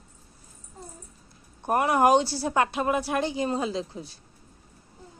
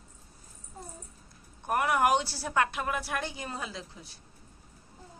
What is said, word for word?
कौन हूँ से पाठ पढ़ा छाड़ी कि मुझे देखुच